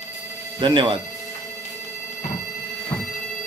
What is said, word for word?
धन्यवाद।